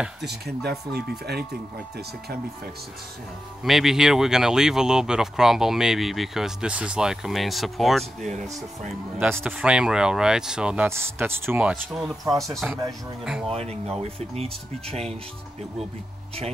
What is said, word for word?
this can definitely be anything like this. It can be fixed. It's you know. Maybe here we're gonna leave a little bit of crumble, maybe because this is like a main support. That's, yeah, that's the frame rail. That's the frame rail, right? So that's that's too much. Still in the process of measuring and aligning, though. If it needs to be changed, it will be changed.